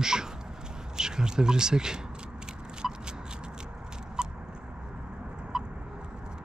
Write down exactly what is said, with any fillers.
çıkartabilirsek.